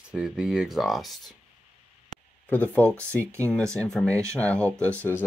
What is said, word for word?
to the exhaust. For the folks seeking this information, I hope this is